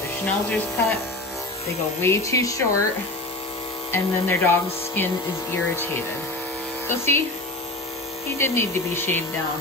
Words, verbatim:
Their schnauzers cut, they go way too short, and then their dog's skin is irritated. So see, he did need to be shaved down.